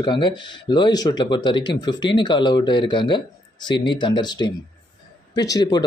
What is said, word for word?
இருக்காங்க. லோயஸ்ட் ரூட்டில் பொறுத்த வரைக்கும் ஃபிஃப்டீனுக்கு ஆல் அவுட் ஆயிருக்காங்க Sydney Thunder steam. Pitch report